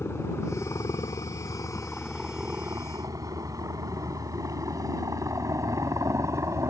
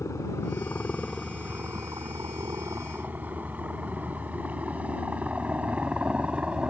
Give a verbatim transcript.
(no speech)